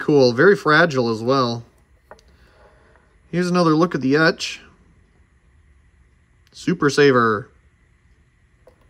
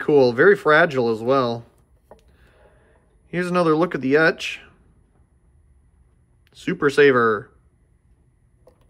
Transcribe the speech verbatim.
Cool. Very fragile as well. Here's another look at the etch. Super Saver.